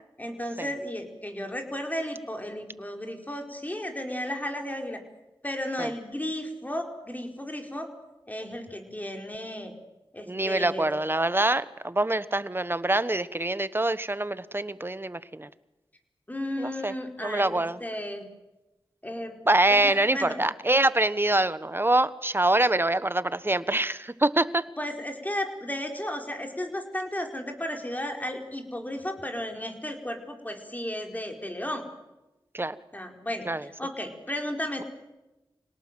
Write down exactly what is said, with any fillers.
Entonces, Sí. y que yo recuerde el hipo, el hipogrifo, sí, tenía las alas de águila, pero no, Sí. el grifo, grifo, grifo, es el que tiene, Ni me lo este, acuerdo, la verdad, vos me lo estás nom- nombrando y describiendo y todo, y yo no me lo estoy ni pudiendo imaginar. No sé, mm, no me lo ay, no acuerdo. sé, eh, Bueno, no bueno, importa. He aprendido algo nuevo y ahora me lo voy a acordar para siempre. pues es que de, de hecho, o sea, es que es bastante, bastante parecido al, al hipogrifo, pero en este el cuerpo, pues sí es de, de león. Claro, Ah, bueno, claro, sí. ok, pregúntame tú.